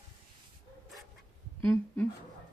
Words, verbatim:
Mm, mm.